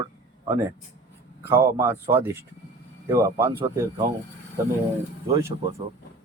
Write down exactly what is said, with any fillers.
અને ખાવામાં સ્વાદિષ્ટ એવા પાંચસો તેર ઘઉં તમે જોઈ શકો છો.